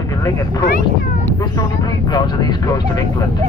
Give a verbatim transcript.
in Ling and Coast. This only breed grounds on the east coast of England.